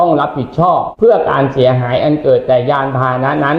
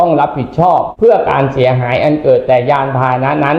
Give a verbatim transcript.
ต้องรับผิดชอบเพื่อการเสียหายอันเกิดแต่ยานพาหนะนั้น